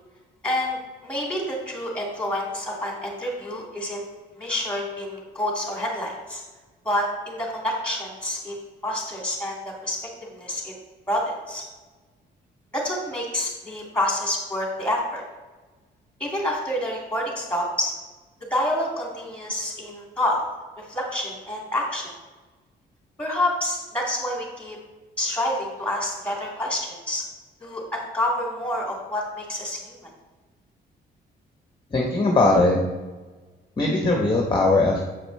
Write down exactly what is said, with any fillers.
And maybe the true influence of an interview isn't measured in quotes or headlines, but in the connections it fosters and the perspectiveness it broadens. That's what makes the process worth the effort. Even after the recording stops, the dialogue continues in thought, reflection, and action. Perhaps that's why we keep striving to ask better questions, to uncover more of what makes us human. Thinking about it, maybe the real power of